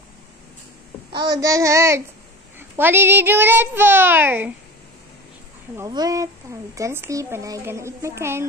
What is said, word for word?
Oh, that hurts. What did you do that for? I'm over it. I'm gonna sleep and I'm gonna eat my candy.